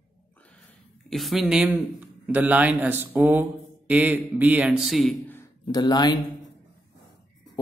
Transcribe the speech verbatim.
If we name the line as O, A, B and C, the line